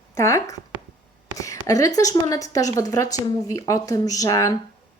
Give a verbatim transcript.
tak? Rycerz monet też w odwrocie mówi o tym, że